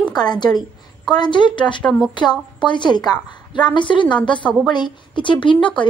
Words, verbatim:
कलांजलि कलांजलि trust मुख्य परिचारिका रामेश्वरी नंद सबुबली किछि भिन्न